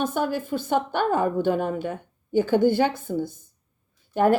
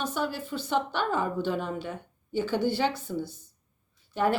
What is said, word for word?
ve fırsatlar var bu dönemde. Yakalayacaksınız. Yani